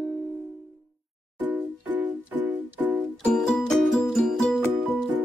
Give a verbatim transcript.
(no speech)